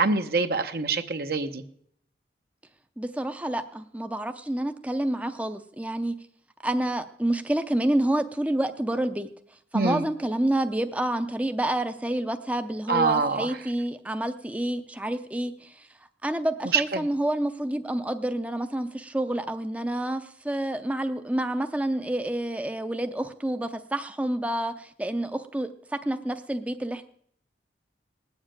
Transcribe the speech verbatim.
بتتعاملي إزاي بقى في المشاكل اللي زي دي؟ بصراحة لأ، ما باعرفش إن أنا أتكلّم معاه خالص، يعني أنا المشكلة كمان إن هو طول الوقت برّه البيت، إمم. فمعظم كلامنا بيبقى عن طريق بقى رسايل واتساب اللي هو آه، صحيتِ، عملتِ إيه، مش عارف إيه. أنا بابقى شايفة إن مشكلة. هو المفروض يبقى مقدّر إن أنا مثلًا في الشغل أو إن أنا في مع الو مع مثلًا آآ آآ آآ ولاد أخته بافسّحهم ب لإن أخته ساكنة في نفس البيت اللي إحنا